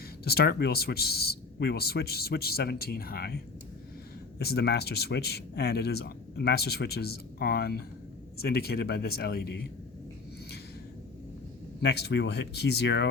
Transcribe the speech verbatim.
To start, we will switch we will switch switch seventeen high. This is the master switch, and it is the master switch is on. It's indicated by this L E D. Next, we will hit key zero